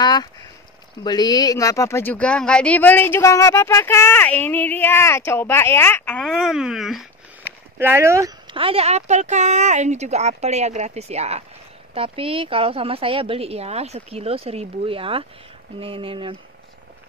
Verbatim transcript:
Beli nggak apa-apa juga, nggak dibeli juga nggak apa-apa Kak. Ini dia, coba ya. Hmm. Lalu ada apel Kak, ini juga apel ya, gratis ya. Tapi kalau sama saya beli ya, sekilo seribu ya. Ini, ini, ini.